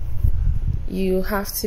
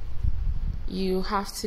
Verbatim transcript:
you have to